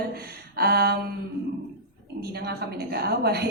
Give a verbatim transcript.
Um, hindi na nga kami nag-aaway.